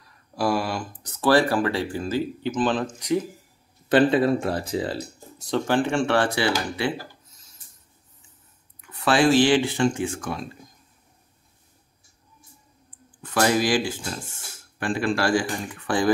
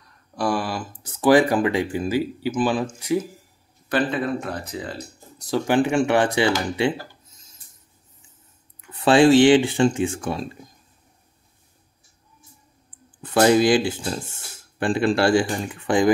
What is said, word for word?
Square complete అయిపోయింది. ఇప్పుడు మనం వచ్చి పెంటగన్ డ్రా చేయాలి. సో పెంటగన్ డ్రా చేయాలంటే ఫైవ్ ఏ డిస్టెన్స్ తీసుకోండి. Five a distance pentagon draw చేయడానికి ఫైవ్